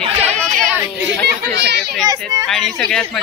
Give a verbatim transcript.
आणि सगळ्यात